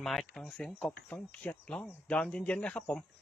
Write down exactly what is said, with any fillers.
ไม้ฟังเสียงกบฟังเขียดร้องยามเย็นๆนะครับผม